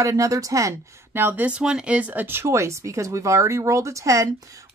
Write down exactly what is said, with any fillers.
Another ten. Now this one is a choice because we've already rolled a ten.